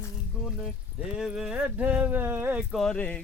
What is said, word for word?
গুনে ঢেবে ঢেবে করে